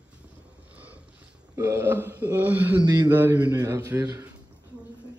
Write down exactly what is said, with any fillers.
नींद आ रही मैंने यार फिर